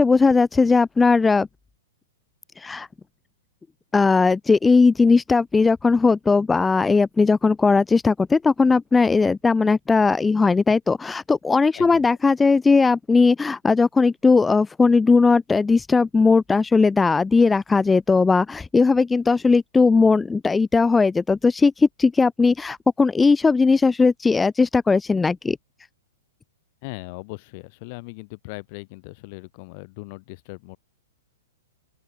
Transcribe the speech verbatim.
বোঝা যাচ্ছে যে আপনার আ আ যে এই জিনিসটা আপনি যখন হতো বা এই আপনি যখন করার চেষ্টা করতেন তখন আপনার এ তেমন একটা ই হয়নি, তাই তো? তো অনেক সময় দেখা যায় যে আপনি আ যখন একটু আ ফোনে ডু নট ডিস্টার্ব মোড আসলে দা দিয়ে রাখা যেত বা এভাবে কিন্তু আসলে একটু মনটা ইটা হয়ে যেত। তো সেক্ষেত্রে কি আপনি কখনো এইসব জিনিস আসলে চে চেষ্টা করেছেন নাকি? হ্যাঁ, অবশ্যই। আসলে আমি কিন্তু প্রায়, প্রায় কিন্তু আসলে এরকম আ ডু নট ডিস্টার্ব মোড